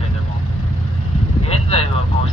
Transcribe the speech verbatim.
現在はこう